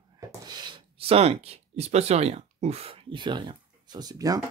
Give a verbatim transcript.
cinq. Il se passe rien. Ouf, il fait rien. Ça, c'est bien.